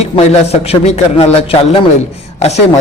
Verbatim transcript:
महिला सक्षमीकरणाला चालना मिळेल असे